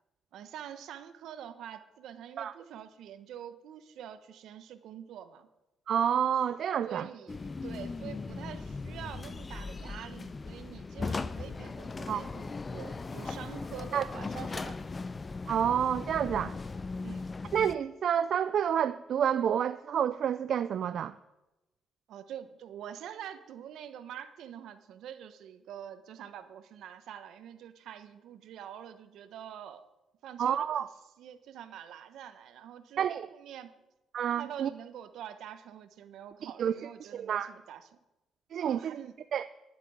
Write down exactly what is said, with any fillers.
呃，像商科的话，基本上因为不需要去研究，不需要去实验室工作嘛。哦，这样子啊。所以对，所以不太需要那么大的压力，所以你基本上可以选择商科的话。哦，这样子啊。那你上商科的话，读完博之后出来是干什么的？哦，就就我现在读那个 marketing 的话，纯粹就是一个就想把博士拿下来，因为就差一步之遥了，就觉得放弃有点可惜，就想把它拿下来。然后至于后面它到底能给我多少加成，我其实没有考虑，因为我觉得没什么加成。就是你自己现在